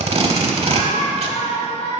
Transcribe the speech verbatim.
(no speech)